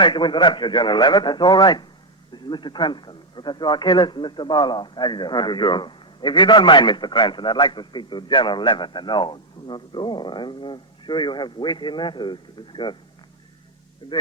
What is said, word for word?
Sorry to interrupt you, General Levitt. That's all right. This is Mister Cranston, Professor Archelaus, and Mister Barlow. How do you do? How do you do? If you don't mind, Mister Cranston, I'd like to speak to General Levitt alone. Not at all. I'm uh, sure you have weighty matters to discuss.